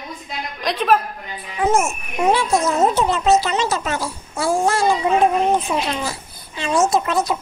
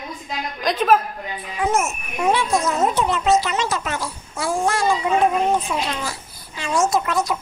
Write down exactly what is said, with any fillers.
யூடியூப்ல போய் கமெண்ட் பாரு, எல்லாம் குண்டு குண்டு சொல்றாங்க. நான் வெயிட்ட குறைக்க